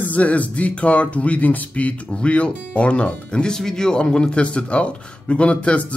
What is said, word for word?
Is the S D card reading speed real or not? In this video I'm going to test it out. We're going to test the